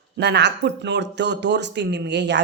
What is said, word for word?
ನಾನು ಹಾಕ್ಬಿಟ್ಟು ನೋಡಿ ತೋ ತೋರಿಸ್ತೀನಿ ನಿಮಗೆ ಯಾವ